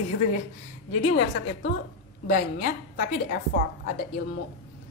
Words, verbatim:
gitu ya. Jadi website itu banyak tapi ada effort, ada ilmu.